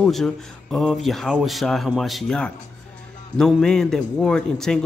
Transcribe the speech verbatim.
soldier of Yahushua Hamashiach. No man that warred entangled